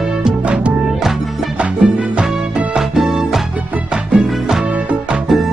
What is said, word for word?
(no speech)